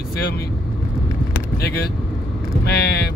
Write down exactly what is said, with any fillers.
You feel me? Nigga, man,